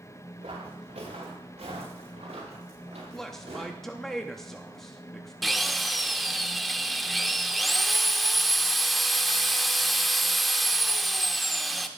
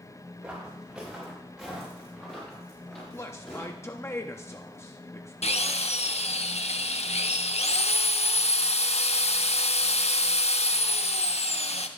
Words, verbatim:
Bless my tomato sauce. Explode.